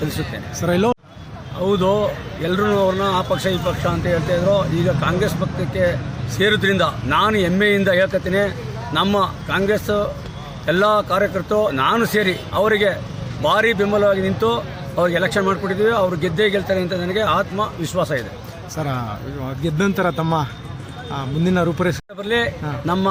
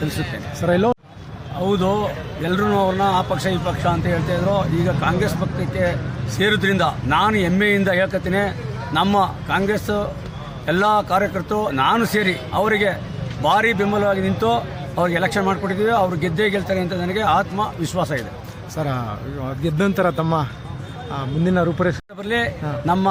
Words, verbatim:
ತಿಳಿಸುತ್ತೇನೆ. ಸರ್ ಎಲ್ಲೋ ಹೌದು, ಎಲ್ಲರೂ ಅವ್ರನ್ನ ಆ ಪಕ್ಷ ಈ ಪಕ್ಷ ಅಂತ ಹೇಳ್ತಾ ಇದ್ರು. ಈಗ ಕಾಂಗ್ರೆಸ್ ಪಕ್ಷಕ್ಕೆ ಸೇರೋದ್ರಿಂದ ನಾನು ಹೆಮ್ಮೆಯಿಂದ ಹೇಳ್ಕತ್ತೀನಿ, ನಮ್ಮ ಕಾಂಗ್ರೆಸ್ ಎಲ್ಲ ಕಾರ್ಯಕರ್ತರು ನಾನು ಸೇರಿ ಅವರಿಗೆ ಭಾರಿ ಬೆಂಬಲವಾಗಿ ನಿಂತು ಅವ್ರಿಗೆ ಎಲೆಕ್ಷನ್ ಮಾಡಿಕೊಟ್ಟಿದ್ದೀವಿ. ಅವರು ಗೆದ್ದೇ ಗೆಲ್ತಾರೆ ಅಂತ ನನಗೆ ಆತ್ಮ ವಿಶ್ವಾಸ ಇದೆ. ಸರ್ ಗೆದ್ದ ನಂತರ ತಮ್ಮ ಮುಂದಿನ ರೂಪರೇಷೆ ಬರಲಿ. ನಮ್ಮ